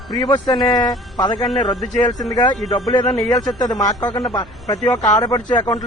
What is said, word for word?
free bus అనే పథకాన్ని రద్దు చేయాల్సిందిగా, ఈ డబ్బులు ఏదైనా వేయాల్సి వస్తే అది మాట్లాడకుండా ప్రతి ఒక్క ఆడపడుచు అకౌంట్